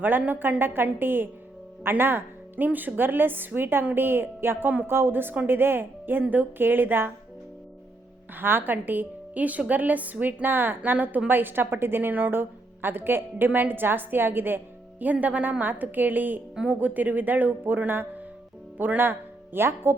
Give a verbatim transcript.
ಅವಳನ್ನು ಕಂಡ ಕಂಟಿ, ಅಣ್ಣ ನಿಮ್ಮ ಶುಗರ್ಲೆಸ್ ಸ್ವೀಟ್ ಅಂಗಡಿ ಯಾಕೋ ಮುಖ ಉದಿಸ್ಕೊಂಡಿದೆ ಎಂದು ಕೇಳಿದ. ಹಾಂ ಕಂಟಿ, ಈ ಶುಗರ್ಲೆಸ್ ಸ್ವೀಟ್ನ ನಾನು ತುಂಬ ಇಷ್ಟಪಟ್ಟಿದ್ದೀನಿ ನೋಡು, ಅದಕ್ಕೆ ಡಿಮ್ಯಾಂಡ್ ಜಾಸ್ತಿ ಆಗಿದೆ ಎಂದವನ ಮಾತು ಕೇಳಿ ಮೂಗು ತಿರುವಿದಳು ಪೂರ್ಣ. ಪೂರ್ಣ ಯಾಕೆ ಕೋಪ